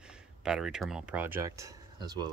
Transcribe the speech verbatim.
battery terminal project, as well